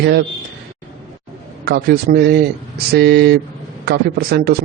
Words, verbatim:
है, काफ़ी उसमें से काफ़ी परसेंट उसमें